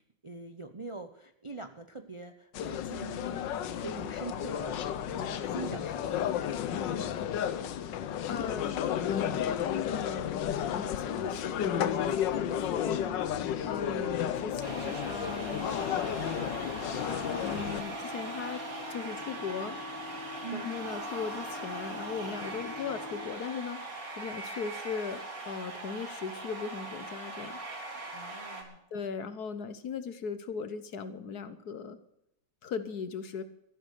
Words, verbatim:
呃，有没有一两个特别特殊的之前他就是出国，然后呢，出国之前，然后我们两个都都要出国，但是呢，我们两个去的是呃同一时区的不同国家这样。对，然后暖心的就是出国之前，我们两个特地就是